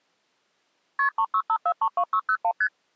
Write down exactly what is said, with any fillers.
(no speech)